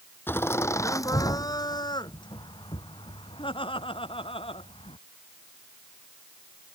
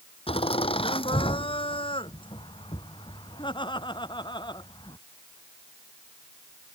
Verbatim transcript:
Number